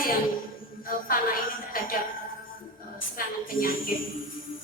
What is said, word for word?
yang uh, fana ini terhadap uh, serangan penyakit.